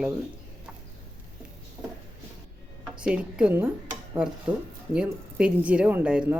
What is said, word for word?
ശരിക്കൊന്ന് വറുത്തു. ഇനി പെരിഞ്ചീരകം ഉണ്ടായിരുന്നു,